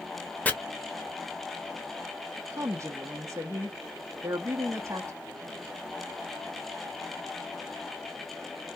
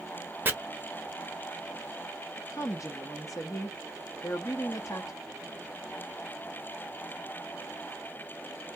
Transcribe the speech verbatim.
"Come, gentlemen," said he. "They are being attacked